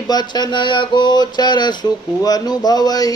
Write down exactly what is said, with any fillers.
बचन अगोचर सुख अनुभवहि।